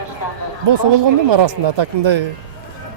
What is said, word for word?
болсо болгондо арасында, так мындай